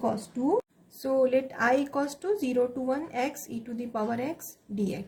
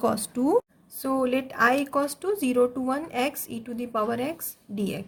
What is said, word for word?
cos two. So let I cos two zero to one x e to the power x dx.